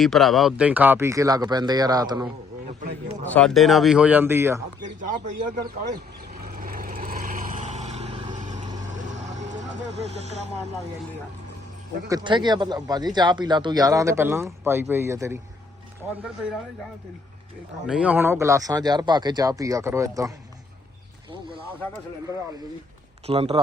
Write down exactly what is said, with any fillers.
ਕੀ ਭਰਾਵਾ ਉਦਾਂ ਹੀ ਖਾ ਪੀ ਕੇ ਲੱਗ ਪੈਂਦੇ ਆ ਰਾਤ ਨੂੰ। ਸਾਡੇ ਨਾਲ ਵੀ ਹੋ ਜਾਂਦੀ ਆ। ਉਹ ਕਿੱਥੇ ਗਿਆ ਭਾਜੀ? ਚਾਹ ਪੀ ਲਾ ਤੂੰ ਯਾਰਾਂ ਦੇ ਪਹਿਲਾਂ ਪਾਈ ਪਈ ਆ ਤੇਰੀ। ਨਹੀਂ ਹੁਣ ਉਹ ਗਲਾਸਾਂ ਯਾਰ ਪਾ ਕੇ ਚਾਹ ਪੀਆ ਕਰੋ ਏਦਾਂ। ਸਿਲੰਡਰ